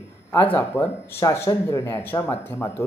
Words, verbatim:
आज आपण शासन निर्णयाच्या माध्यमातून